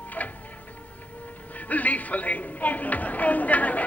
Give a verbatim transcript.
Lieferling. At the end of a